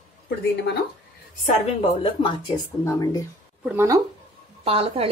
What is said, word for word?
ఇప్పుడు దీన్ని మనం సర్వింగ్ బౌల్లోకి మార్చేసుకుందామండి. ఇప్పుడు మనం పాల